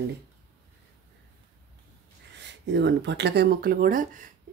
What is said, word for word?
ఇదిగోండి పొట్లకాయ ముక్కలు కూడా